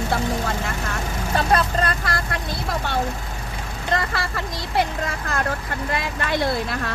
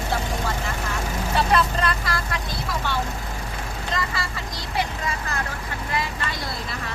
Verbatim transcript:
จำนวนนะคะสำหรับราคาคันนี้เบาๆราคาคันนี้เป็นราคารถคันแรกได้เลยนะคะ